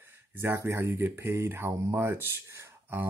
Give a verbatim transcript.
exactly how you get paid, how much, um,